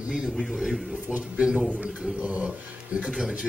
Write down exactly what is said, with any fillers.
Meaning when you're able to force to bend over in the, uh, in the Cook County Jail.